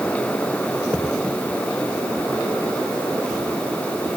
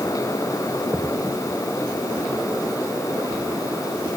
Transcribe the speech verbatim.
(no speech)